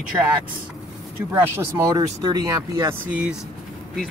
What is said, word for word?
tracks, two brushless motors, thirty amp E S Cs. These